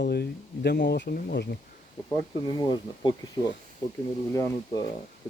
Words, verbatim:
Але йде мова, що не можна. По факту не можна, поки що, поки не розглянута